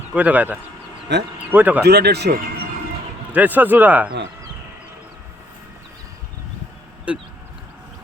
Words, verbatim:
কয় টাকা এটা? হ্যাঁ কয় টাকা? জোড়া দেড়শো। দেড়শো জোড়া? হ্যাঁ।